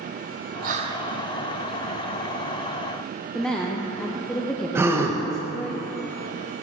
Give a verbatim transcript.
The man at the foot of the gibbet was Roy.